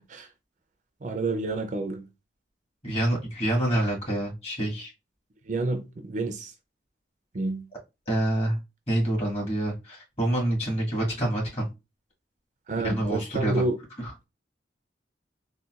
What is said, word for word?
Arada Viyana kaldı. Viyana, Viyana ne alaka ya? Şey, Viyana, Venice mi? ee, neydi oranın adı ya? Roma'nın içindeki Vatikan, Vatikan. Ha, Viyana Vatikan Avusturya'da. bu